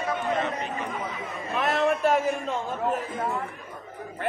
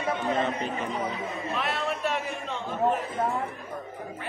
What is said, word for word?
Grabe ka mo.